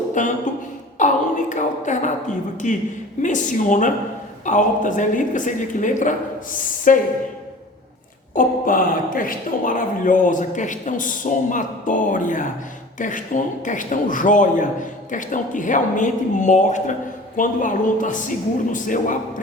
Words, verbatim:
Portanto, a única alternativa que menciona a órbita elíptica seria que letra C. Opa, questão maravilhosa, questão somatória, questão, questão joia, questão que realmente mostra quando o aluno está seguro no seu aprendizado.